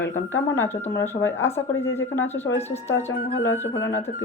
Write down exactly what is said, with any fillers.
Welcome. কেমন আছো তোমরা সবাই? আশা করি যে যেখানে আছো সবাই সুস্থ আছো এবং ভালো আছো, ভালো না থাকি